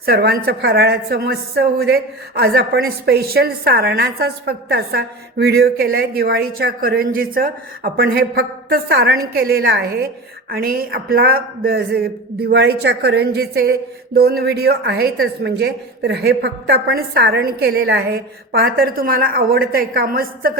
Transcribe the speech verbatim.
सर्वांचं फराळाचं मस्त होऊ दे. आज आपण स्पेशल सारणाचाच फक्त असा व्हिडिओ केला आहे. दिवाळीच्या करंजीचं आपण हे फक्त सारण केलेलं आहे आणि आपला दिवाळीच्या करंजीचे दोन व्हिडिओ आहेतच म्हणजे, तर हे फक्त आपण सारण केलेलं आहे. पहा तर तुम्हाला आवडतंय का? मस्त